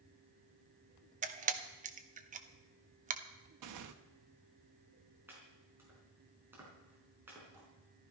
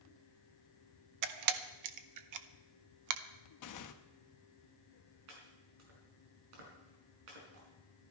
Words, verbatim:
(no speech)